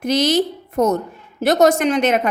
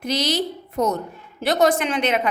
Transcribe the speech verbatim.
three four जो question में दे रखा